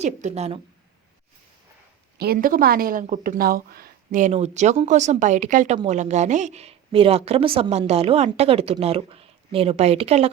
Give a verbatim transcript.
చెప్తున్నాను. ఎందుకు మానేయాలనుకుంటున్నావు? నేను ఉద్యోగం కోసం బయటికి వెళ్ళటం మూలంగానే మీరు అక్రమ సంబంధాలు అంటగడుతున్నారు. నేను బయటికి వెళ్ళక